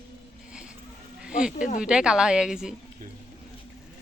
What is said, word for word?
দুইটাই কালা হয়ে গেছি।